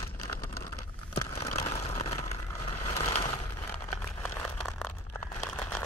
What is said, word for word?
(no speech)